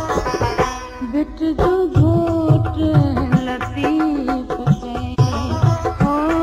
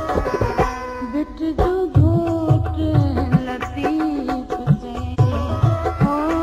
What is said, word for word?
bit जो झूठ लतीफ